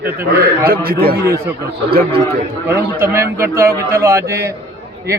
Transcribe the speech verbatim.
તમે જગ જીત્યા જગ જીત્યા પરંતુ તમે એમ કરતા હો કે ચાલો આજે